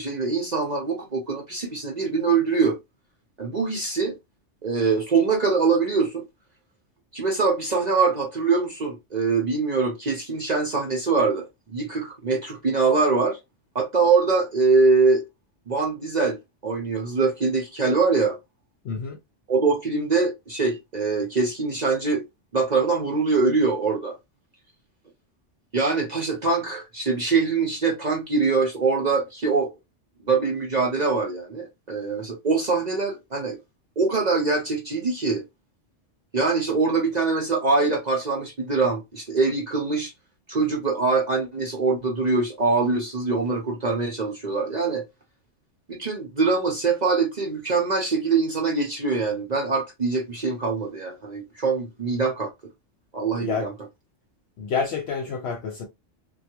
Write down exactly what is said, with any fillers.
şey ve insanlar okup okuna pisi pisine birbirini öldürüyor. Yani bu hissi e, sonuna kadar alabiliyorsun. Ki mesela bir sahne vardı, hatırlıyor musun? E, bilmiyorum. Keskin Nişan sahnesi vardı. Yıkık, metruk binalar var. Hatta orada e, Van Diesel oynuyor. Hızlı ve Öfkeli'deki Kel var ya. Hı hı. O da o filmde şey e, keskin nişancı tarafından vuruluyor, ölüyor orada. Yani taşla tank, işte bir şehrin içine tank giriyor, işte oradaki o da bir mücadele var yani. Ee, mesela o sahneler hani o kadar gerçekçiydi ki, yani işte orada bir tane mesela aile parçalanmış bir dram, işte ev yıkılmış, çocuk ve annesi orada duruyor, işte ağlıyor, sızlıyor, onları kurtarmaya çalışıyorlar. Yani bütün dramı, sefaleti mükemmel şekilde insana geçiriyor yani. Ben artık diyecek bir şeyim kalmadı yani. Hani şu an midem kalktı. Vallahi Ger- midem kalktı. Gerçekten çok haklısın.